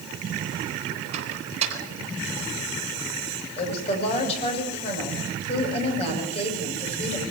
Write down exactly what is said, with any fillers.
It was the large-hearted colonel who, in a manner, gave him the freedom